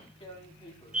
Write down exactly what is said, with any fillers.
killing people.